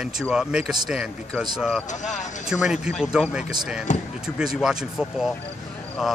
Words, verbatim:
and to uh, make a stand, because uh, too many people don't make a stand. They're too busy watching football.